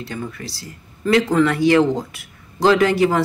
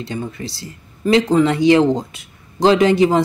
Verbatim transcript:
democracy. Make una hear what God don't give us